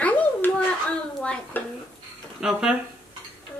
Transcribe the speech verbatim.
I need more um white one. Okay.